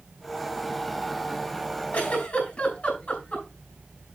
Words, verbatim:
(no speech)